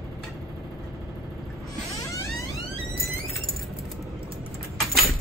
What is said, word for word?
(no speech)